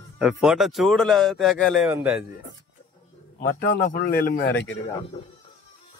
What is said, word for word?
photo ಚೂಡಲ ತೇಕಲೇ ಒಂದಾಜಿ ಮತ್ತೊಂದು full ಎಲ್ಮೆ ಅರಕಿರಿ